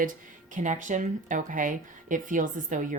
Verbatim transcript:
connection, okay? It feels as though you're